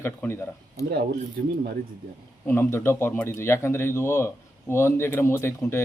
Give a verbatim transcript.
ಕಟ್ಕೊಂಡಿದ್ದಾರೆ. ಅಂದರೆ ಅವ್ರ ಜಮೀನು ಮಾರಿದ್ದಿದ್ಯಾ? ನಮ್ಮ ದೊಡ್ಡಪ್ಪ ಅವ್ರು ಮಾಡಿದ್ದು. ಯಾಕಂದರೆ ಇದು ಒಂದು ಎಕರೆ ಮೂವತ್ತೈದು ಕುಂಟೆ